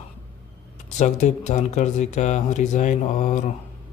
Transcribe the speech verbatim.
जगदीप धनखड़ जी का रिज़ाइन और